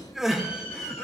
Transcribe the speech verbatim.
(no speech)